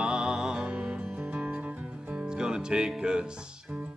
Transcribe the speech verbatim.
It's gonna take us